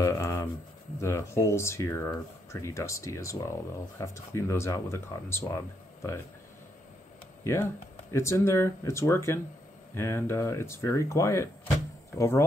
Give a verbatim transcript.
The, um, the holes here are pretty dusty as well. They'll have to clean those out with a cotton swab. But yeah, it's in there, it's working, and uh, it's very quiet. Overall,